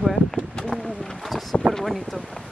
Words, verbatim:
Uh, esto es súper bonito.